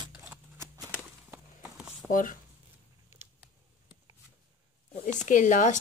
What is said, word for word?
और, और इसके लास्ट